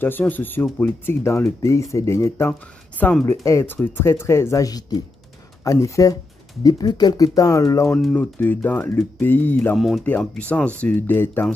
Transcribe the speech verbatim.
La situation socio-politique dans le pays ces derniers temps semble être très très agitée. En effet, depuis quelque temps, l'on note dans le pays la montée en puissance des tensions.